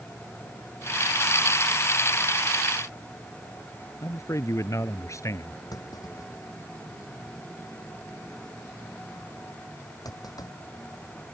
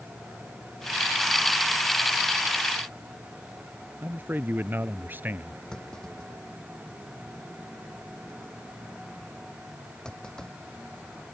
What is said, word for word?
I'm afraid you would not understand.